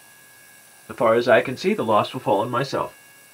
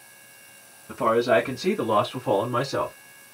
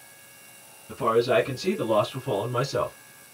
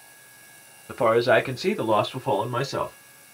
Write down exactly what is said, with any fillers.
As far as I can see, the loss will fall on myself.